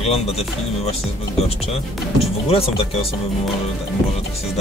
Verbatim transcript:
Ogląda te filmy właśnie z Bydgoszczy. Czy w ogóle są takie osoby, może, może tak się zdarzyć?